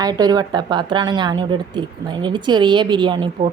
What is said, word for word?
ആയിട്ടൊരു വട്ടപ്പാത്രമാണ് ഞാനിവിടെ എടുത്തിരിക്കുന്നത്. അതിൻ്റെ ചെറിയ ബിരിയാണി പോട്ട്